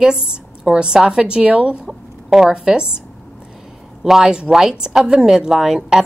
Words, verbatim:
or esophageal orifice lies right of the midline at